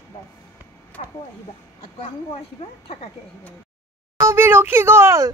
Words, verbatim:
আকৌ আহিবা আকৌ আহিবা থাকাকে আহিবা ৰখি গ'ল।